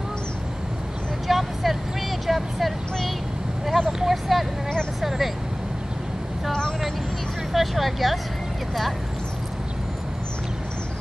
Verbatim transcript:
A jump, a set of three, a jump, a set of three. And I have a four set, and then I have a set of eight. So I'm going to need to refresh her, I guess. Get that.